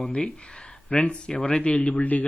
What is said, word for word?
ఉంది ఫ్రెండ్స్. ఎవరైతే ఎలిజిబిలిటీ